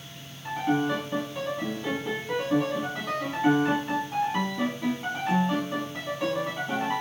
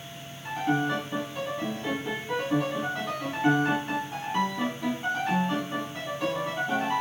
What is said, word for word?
(no speech)